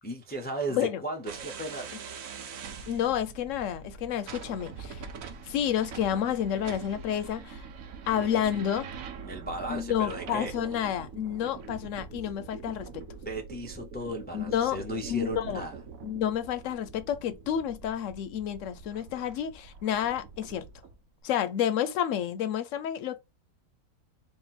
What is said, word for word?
Y quién sabe desde Bueno, cuándo, es que apenas. no, es que nada, es que nada, escúchame. Sí, nos quedamos haciendo el balance en la presa, hablando, El balance, pero no ¿de qué? pasó nada, no pasó nada y no me falta el respeto. Betty hizo todo el balance, ustedes No, no hicieron no, nada. no me falta el respeto que tú no estabas allí y mientras tú no estás allí, nada es cierto. O sea, demuéstrame, demuéstrame lo...